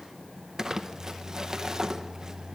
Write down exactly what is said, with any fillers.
(no speech)